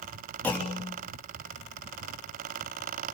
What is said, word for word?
(no speech)